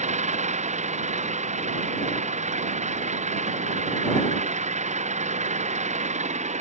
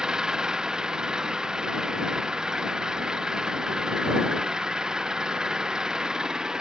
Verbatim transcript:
(no speech)